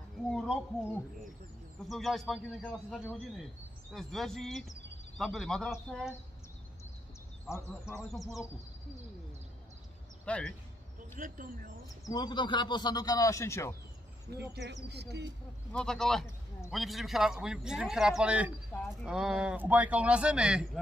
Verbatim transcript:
Pół roku. To jsme udělali spanky asi za dvě hodiny. To je z dveří, tam byly madrace a chrápali jsme půl roku. Tady, víš? Půl roku tam chrápal Sandokan a Šenčel. No tak ale oni předtím, chráp, oni předtím chrápali uh, u Bajkalu na zemi.